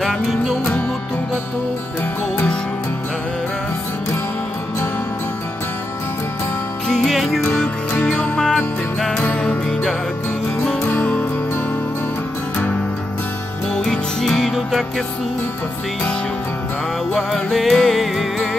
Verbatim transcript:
波の音がとってこしを鳴らす消えゆく日を待って涙ぐむもう一度だけスーパーステーション回れ